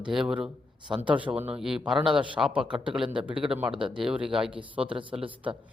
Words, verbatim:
ದೇವರು ಸಂತೋಷವನ್ನು ಈ ಮರಣದ ಶಾಪ ಕಟ್ಟುಗಳಿಂದ ಬಿಡುಗಡೆ ಮಾಡಿದ ದೇವರಿಗಾಗಿ ಸ್ತೋತ್ರ ಸಲ್ಲಿಸ್ತಾ